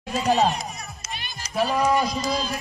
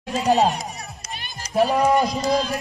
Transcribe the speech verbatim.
चलो शुरू